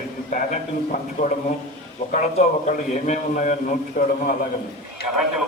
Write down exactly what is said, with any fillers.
టాలెంట్ని పంచుకోవడము, ఒకళ్ళతో ఒకళ్ళు ఏమేమి ఉన్నాయో నోచుకోవడము, అలాగే కరాటే